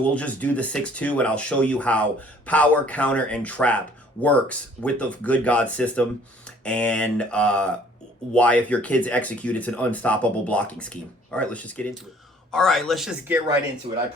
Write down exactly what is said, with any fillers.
We'll just do the six two and I'll show you how power, counter, and trap works with the Good God system, and uh, why if your kids execute, it's an unstoppable blocking scheme. All right, let's just get into it. All right, let's just get right into it. I